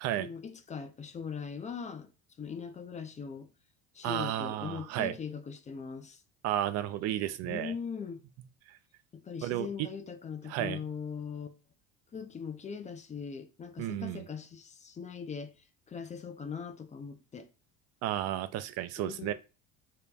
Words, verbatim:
あの、はい。いつかやっぱ将来は、その田舎暮らしをしようと思ああ、ってはい。計画してます。ああ、なるほど。いいですうね。ん。やっぱりまあでも、自然がい、豊かなとこはい。ろ、空気も綺麗だし、なんかうんうせかせん。かし、しないで暮らせそうかなとか思って。ああ、確かにそうでうん。すね。